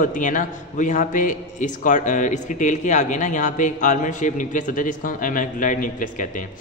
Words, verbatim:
होती है ना, वो यहाँ पे इस इसकी टेल के आगे ना यहाँ पे एक आलमंड शेप न्यूक्लियस होता है जिसको हम एमेग्लोइड न्यूक्लियस कहते हैं।